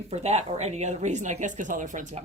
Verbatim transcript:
for that or any other reason, I guess, because all their friends got